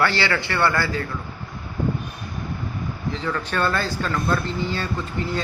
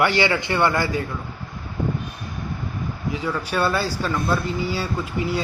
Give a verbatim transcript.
भाई ये रक्शे वाला है, देख लो, ये जो रक्शे वाला है इसका नंबर भी नहीं है, कुछ भी नहीं है।